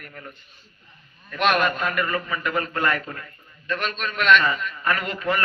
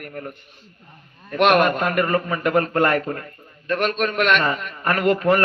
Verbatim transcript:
email తండ్రి లోపు మన డబల్ బల్ आयकोनी डबल कोण बोला आणि वो फोन